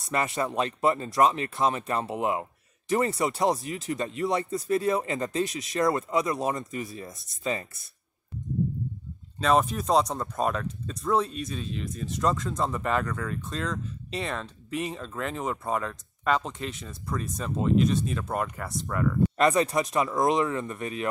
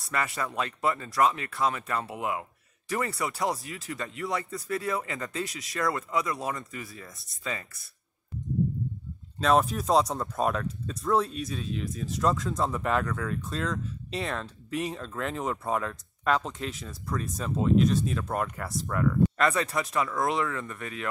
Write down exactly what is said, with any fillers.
smash that like button and drop me a comment down below. Doing so tells YouTube that you like this video and that they should share it with other lawn enthusiasts. Thanks. Now, a few thoughts on the product. It's really easy to use. The instructions on the bag are very clear, and being a granular product, application is pretty simple. You just need a broadcast spreader. As I touched on earlier in the video,